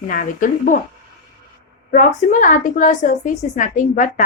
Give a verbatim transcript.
navicle bone. Proximal articular surface is nothing but